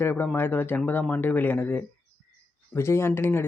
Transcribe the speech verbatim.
திரைப்படம் ஆயிரத்தி தொள்ளாயிரத்தி எண்பதாம் ஆண்டு வெளியானது. விஜய் ஆண்டனி நடித்த